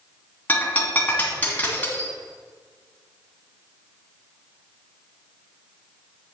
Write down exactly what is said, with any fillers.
(no speech)